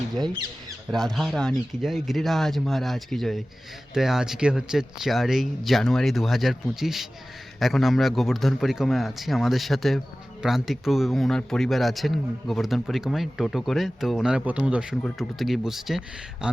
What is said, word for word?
जय, राधा रानी की जय, गिरिराज महाराज की जय। तो आज के होच्छे चारई জানুয়ারি दो हज़ार पचिस। এখন আমরা গোবর্ধন পরিক্রমায় আছি। আমাদের সাথে প্রান্তিক প্রভু এবং ওনার পরিবার আছেন গোবর্ধন পরিক্রমায় টোটো করে। তো ওনারা প্রথম দর্শন করে টোটোতে গিয়ে বসছে।